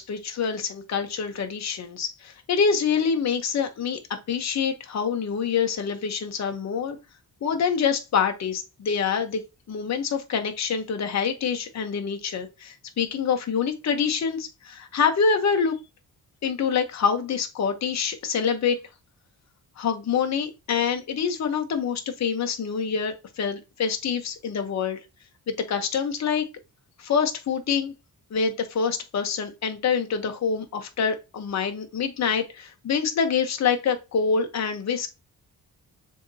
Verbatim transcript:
rituals and cultural traditions. It is really makes uh, me appreciate how New Year celebrations are more more than just parties. They are the moments of connection to the heritage and the nature. Speaking of unique traditions, have you ever looked into like how the Scottish celebrate Hogmanay, and it is one of the most famous New Year fe- festives in the world, with the customs like first footing, where the first person enter into the home after a mid- midnight brings the gifts like a coal and whisk